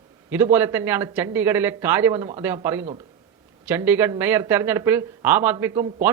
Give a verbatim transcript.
ഇതുപോലെ തന്നെയാണ് ചണ്ഡീഗഡിലെ കാര്യമെന്നും അദ്ദേഹം പറയുന്നുണ്ട്. ചണ്ഡീഗഡ് മേയർ തെരഞ്ഞെടുപ്പിൽ ആം ആദ്മിക്കും